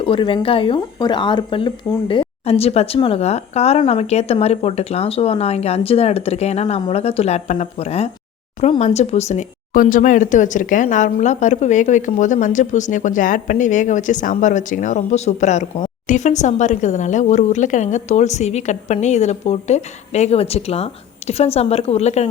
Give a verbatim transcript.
ஒரு வெங்காயம், ஒரு ஆறு பல் பூண்டு, அஞ்சு பச்சை மிளகா. காரம் நமக்கு ஏற்ற மாதிரி போட்டுக்கலாம். ஸோ நான் இங்கே அஞ்சு தான் எடுத்திருக்கேன், ஏன்னா நான் மிளகாத்தூள் ஆட் பண்ண போகிறேன். அப்புறம் மஞ்சள் பூசணி கொஞ்சமாக எடுத்து வச்சுருக்கேன். நார்மலாக பருப்பு வேக வைக்கும் போது மஞ்சள் பூசணியை கொஞ்சம் ஆட் பண்ணி வேக வச்சு சாம்பார் வச்சிங்கன்னா ரொம்ப சூப்பராக இருக்கும். டிஃபன் சாம்பாருங்கிறதுனால ஒரு உருளைக்கிழங்கை தோல் சீவி கட் பண்ணி இதில் போட்டு வேக வச்சுக்கலாம். டிஃபன் சாம்பாருக்கு உருளைக்கிழங்கு